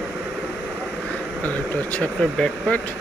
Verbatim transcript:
আর এটা হচ্ছে আপনার ব্যাক পার্ট।